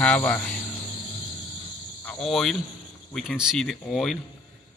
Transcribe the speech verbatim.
have a, a oil. We can see the oil